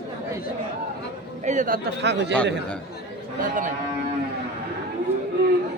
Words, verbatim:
এই যে দাঁতটা ফাঁক হয়েছে, দেখেন দাঁতটা নাই।